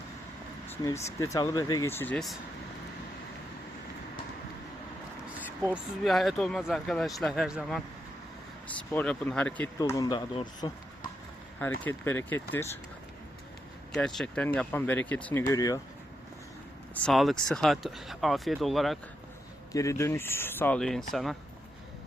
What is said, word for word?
Şimdi bisikleti alıp eve geçeceğiz. Sporsuz bir hayat olmaz arkadaşlar, her zaman. Spor yapın, hareketli olun daha doğrusu. Hareket berekettir. Gerçekten yapan bereketini görüyor. Sağlık, sıhhat, afiyet olarak geri dönüş sağlıyor insana.